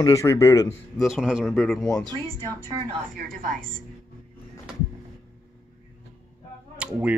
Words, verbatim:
Just rebooted. This one hasn't rebooted once. Please don't turn off your device. Weird.